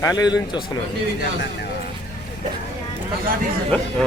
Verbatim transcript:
College నుంచి వస్తున్నాను.